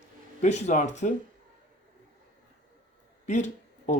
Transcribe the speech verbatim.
beş yüz artı bir